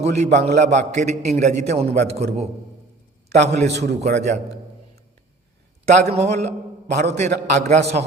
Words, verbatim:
গুলি বাংলা বাক্যের ইংরাজিতে অনুবাদ করব। তাহলে শুরু করা যাক। তাজমহল ভারতের আগ্রা শহর